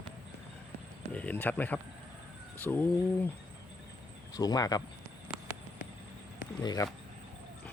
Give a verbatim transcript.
เห็นชัดไหมครับสูงสูงมากครับนี่ครับ